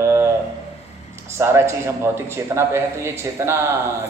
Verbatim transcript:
सारा चीज़ हम भौतिक चेतना पे है, तो ये चेतना